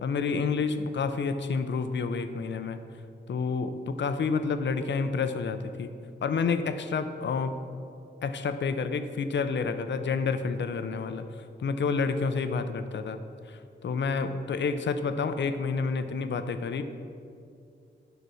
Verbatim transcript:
और मेरी इंग्लिश काफ़ी अच्छी इम्प्रूव भी हो गई एक महीने में। तो तो काफ़ी मतलब लड़कियां इम्प्रेस हो जाती थी। और मैंने एक एक्स्ट्रा एक्स्ट्रा पे करके एक फ़ीचर ले रखा था जेंडर फ़िल्टर करने वाला, तो मैं केवल लड़कियों से ही बात करता था। तो मैं तो एक सच बताऊं, एक महीने मैंने इतनी बातें करी